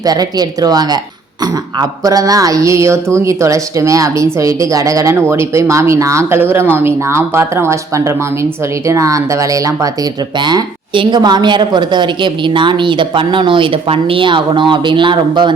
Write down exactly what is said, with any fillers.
பெரட்டி எடுத்துருவாங்க. அப்புறம் தான் ஐயோ தூங்கி தொலைச்சிட்டுமே அப்படின்னு சொல்லிட்டு கடகடன்னு ஓடி போய் மாமி நான் கழுவுறேன் மாமி, நான் பாத்திரம் வாஷ் பண்ணுறேன் மாமின்னு சொல்லிட்டு நான் அந்த வேலையெல்லாம் பார்த்துக்கிட்டு இருப்பேன். எங்கள் மாமியாரை பொறுத்த வரைக்கும் எப்படின்னா, நீ இதை பண்ணணும், இதை பண்ணியே ஆகணும் அப்படின்லாம் ரொம்ப